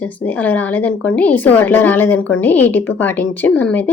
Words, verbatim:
చేస్తుంది. అలా రాలేదనుకోండి, సో అట్లా రాలేదనుకోండి ఈ టిప్ పాటించి మనమైతే